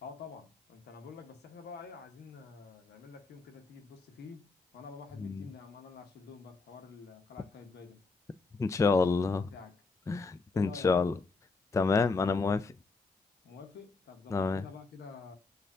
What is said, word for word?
اه طبعا انت، انا بقول لك بس احنا بقى ايه عايزين آه، نعمل لك يوم كده تيجي تبص فيه، وانا بقى واحد من التيم مم. ده يا عم، انا اللي هشيل لهم بقى في حوار القلعه القايتباي ده. ان شاء هظبط الشغل الله. بتاعك. ايه ان رايك؟ شاء الله. تمام انا موافق. موافق؟ طب ظبط لنا تمام. بقى كده.